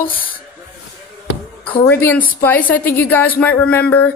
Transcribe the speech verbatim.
Caribbean Spice, I think you guys might remember.